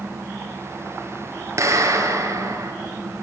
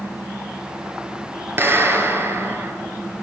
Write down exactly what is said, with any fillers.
(no speech)